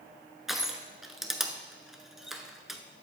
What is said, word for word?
(no speech)